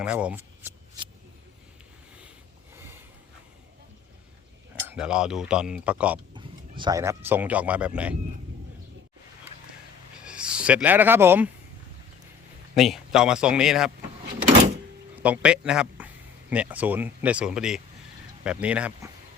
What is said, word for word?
นะผมเดี๋ยวรอดูตอนประกอบใส่นะครับทรงจะออกมาแบบไหนเสร็จแล้วนะครับผมนี่จะออกมาทรงนี้นะครับตรงเป๊ะนะครับเนี่ยศูนย์ได้ศูนย์พอดีแบบนี้นะครับ